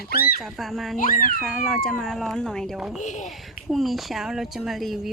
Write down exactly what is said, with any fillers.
ก็จะประมาณนี้นะคะเราจะมาร้อนหน่อยเดี๋ยวพรุ่งนี้เช้าเราจะมารีวิว